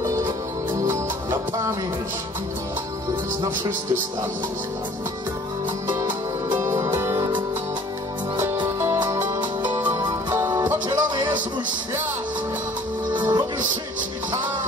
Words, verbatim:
Pamięć zna wszystkie stany. Podzielony jest mój świat, lubię żyć i tak.